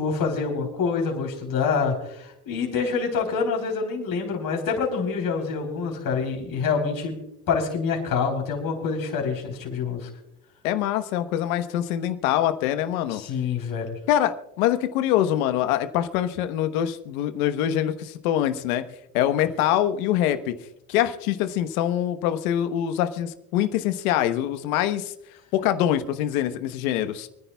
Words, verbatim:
vou fazer alguma coisa, vou estudar, e deixo ele tocando, às vezes eu nem lembro mais, até pra dormir eu já usei algumas, cara, e, e realmente parece que me acalma, tem alguma coisa diferente nesse tipo de música. É massa, é uma coisa mais transcendental até, né, mano? Sim, velho. Cara, mas eu fiquei curioso, mano, a- particularmente nos dois, do- nos dois gêneros que você citou antes, né? É o metal e o rap. Que artistas, assim, são pra você os artistas quintessenciais, os mais pocadões, por assim dizer, nesse- nesses gêneros?